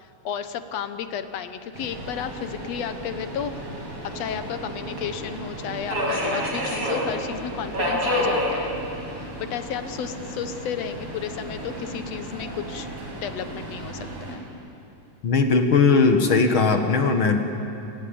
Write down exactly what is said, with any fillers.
और सब काम भी कर पाएँगे, क्योंकि एक बार आप फिज़िकली एक्टिव है तो अब चाहे आपका कम्युनिकेशन हो, चाहे आपका और भी चीज़ हो, हर चीज़ में कॉन्फिडेंस आ जाता है। बट ऐसे आप सुस्त सुस्त से रहेंगे पूरे समय तो किसी चीज़ में कुछ डेवलपमेंट नहीं हो सकता है। नहीं, बिल्कुल सही कहा आपने। और मैं